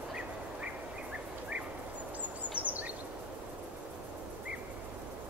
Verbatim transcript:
(no speech)